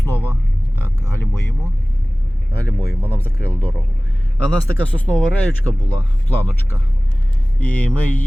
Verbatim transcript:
Соснова. Так, гальмуємо. Гальмуємо, нам закрили дорогу. А у нас така соснова реючка була, планочка. І ми її